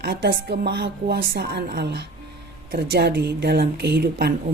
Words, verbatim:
atas kemahakuasaan Allah terjadi dalam kehidupan umat